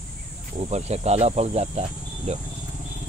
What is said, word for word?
ऊपर से काला पड़ जाता है। लो